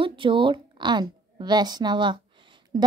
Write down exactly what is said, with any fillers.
जोड़ अन वैष्णवा।